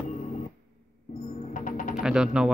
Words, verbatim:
I don't know why.